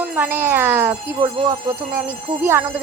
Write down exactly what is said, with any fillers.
মানে কি বলবো, প্রথমে আমি খুবই আনন্দ